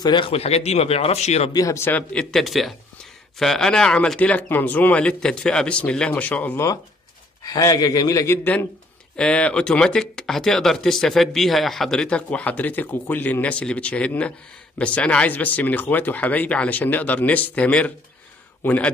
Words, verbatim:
الفراخ والحاجات دي ما بيعرفش يربيها بسبب التدفئة. فأنا عملت لك منظومة للتدفئة بسم الله ما شاء الله، حاجة جميلة جدا آه اوتوماتيك، هتقدر تستفاد بيها يا حضرتك وحضرتك وكل الناس اللي بتشاهدنا. بس أنا عايز بس من إخواتي وحبايبي علشان نقدر نستمر ونقدم